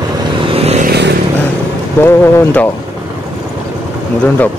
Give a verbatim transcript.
Pondok. Mudun